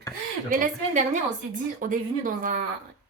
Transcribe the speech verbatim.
Mais la semaine dernière, on s'est dit, on est venu dans un